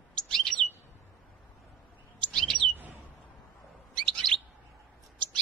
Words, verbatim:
(no speech)